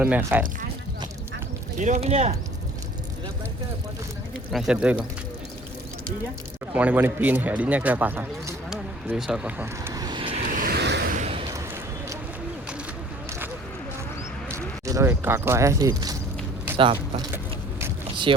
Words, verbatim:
મેં ખાય અચ્છા જોઈ લો પાણી પાણી પીને હેડી નીકળે પાછા જોઈ શકો છો એક કાકો આવ્યા છે ચા આપવા